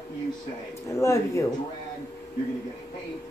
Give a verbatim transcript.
You say. I love you. Drag, you're going to get hate.